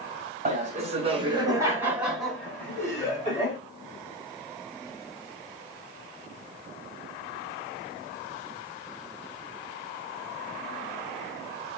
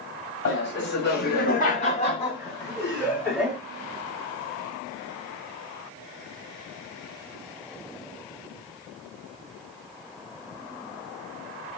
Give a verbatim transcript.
(no speech)